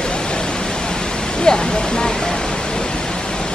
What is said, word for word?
Hier, das mag er.